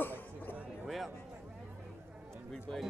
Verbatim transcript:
Way up. And we played